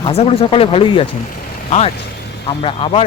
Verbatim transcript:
আশা করি সকলে ভালোই আছেন। আজ আমরা আবার